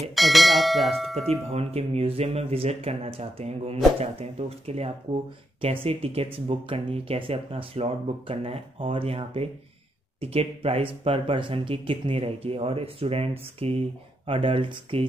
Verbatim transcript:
अगर आप राष्ट्रपति भवन के म्यूज़ियम में विज़िट करना चाहते हैं, घूमना चाहते हैं, तो उसके लिए आपको कैसे टिकट्स बुक करनी है, कैसे अपना स्लॉट बुक करना है और यहाँ पे टिकट प्राइस पर पर्सन की कितनी रहेगी और स्टूडेंट्स की, अडल्ट्स की,